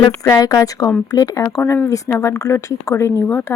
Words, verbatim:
Fry কাজ complete. এখন আমি বিছনাপাতগুলো ঠিক করে নিব।